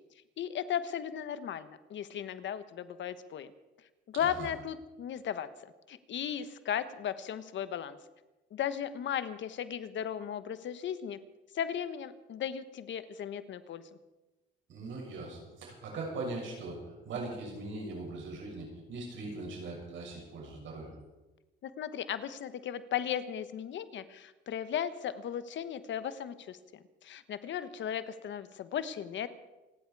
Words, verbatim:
И это абсолютно нормально, если иногда у тебя бывают сбои. Главное тут не сдаваться и искать во всем свой баланс. Даже маленькие шаги к здоровому образу жизни со временем дают тебе заметную пользу. Ну, ясно. А как понять, что маленькие изменения в образе жизни действительно начинают приносить пользу здоровью? Но смотри, обычно такие вот полезные изменения проявляются в улучшении твоего самочувствия. Например, у человека становится больше энергии,